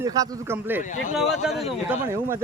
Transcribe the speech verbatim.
દેખાતું હતું કમ્પ્લીટ. એકલો અવાજ જાતો હતો. તો પણ એવું મજા